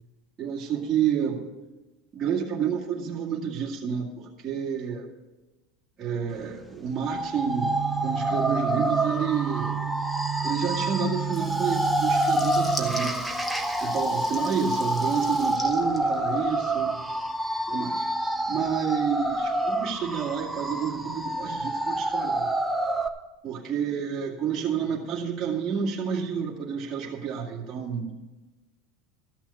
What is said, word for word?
Eu acho que o grande problema foi o desenvolvimento disso, né? Porque o Martin, quando escreveu os livros, ele, ele já tinha dado o final para os criadores da série, né? Ele falava, o final é isso, a dança do Bruno, é isso, tudo mais. Mas como chegar lá e fazer o público gosta disso, foi outra história. Porque quando chegou na metade do caminho, não tinha mais livro para poder os caras copiarem. Então,